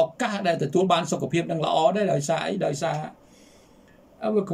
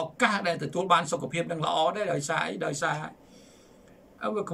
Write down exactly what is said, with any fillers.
ឱកាសដែលទទួលបានសុខភាពនឹងល្អដែរដោយសារអីដោយសារ